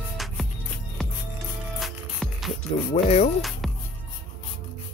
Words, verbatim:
Put the whale